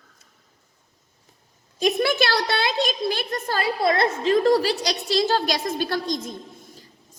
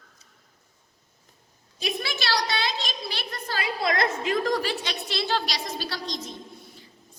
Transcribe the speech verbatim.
इसमें क्या होता है कि it makes the soil porous due to which exchange of gases become easy.